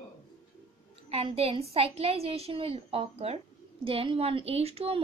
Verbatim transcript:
and then cyclization will occur. Then one H two O